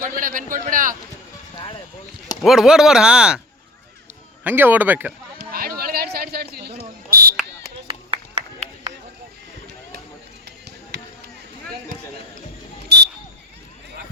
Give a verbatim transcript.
ಓಡ್ ಓಡ್ ಓಡ್ ಹಾ ಹಂಗೆ ಓಡ್ಬೇಕು.